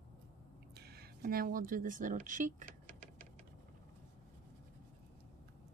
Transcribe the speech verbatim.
And then we'll do this little cheek.